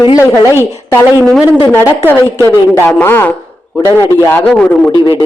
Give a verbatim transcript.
பிள்ளைகளை தலை நிமிர்ந்து நடக்க வைக்க வேண்டாமா? உடனடியாக ஒரு முடிவெடு.